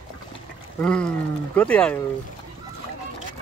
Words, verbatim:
Ừ, có tiền.